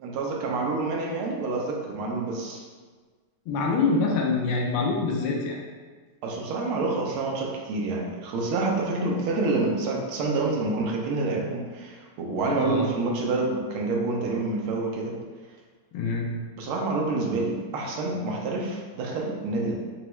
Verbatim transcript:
انت قصدك كمعلول ومنعم يعني، ولا قصدك معلول بس؟ معلول مثلا، يعني معلول بالذات يعني. اصل بصراحه معلول خلص لنا ماتشات كتير، يعني خلص لنا حتى، فاكر فاكر لما ساعه سان داونز لما كنا خايفين نلعبهم، و- وعلي معلول في اه. الماتش ده كان جاب جون تقريبا من فاول كده. امم. بصراحه معلول بالنسبه لي احسن محترف دخل النادي ده.